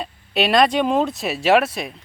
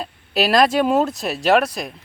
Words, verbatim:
એના જે મૂળ છે, જળ છે,